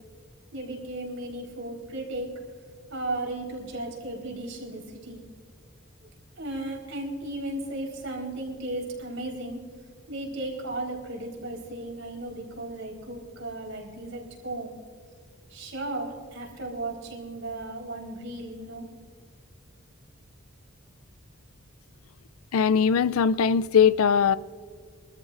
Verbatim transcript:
They became many food critics uh, ready to judge every dish in the city. Uh, and even if something tastes amazing, they take all the credits by saying, I know because I cook uh, like this at home. Sure, after watching the one reel, you know. And even sometimes they ta-